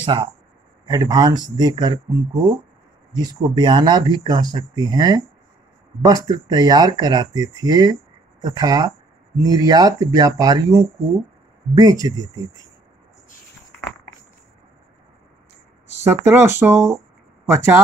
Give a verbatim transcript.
सा एडवांस देकर उनको, जिसको बयाना भी कह सकते हैं, वस्त्र तैयार कराते थे तथा निर्यात व्यापारियों को बेच देते थे। सत्रह सौ पचास